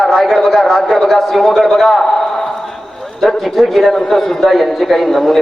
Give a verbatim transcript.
रायगड बघा, राजगड बघा, सिंहगड बघा, तर तिथे गेल्यानंतर सुद्धा यांचे काही नमुने